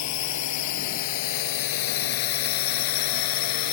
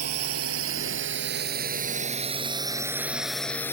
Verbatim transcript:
(no speech)